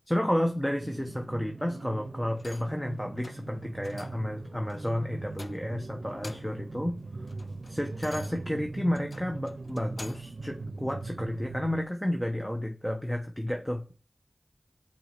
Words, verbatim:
Sebenarnya kalau dari sisi sekuritas, kalau cloud yang bahkan yang public seperti kayak Amazon, A W S atau Azure itu, secara security mereka ba- bagus, cu- kuat security karena mereka kan juga diaudit ke pihak ketiga tuh.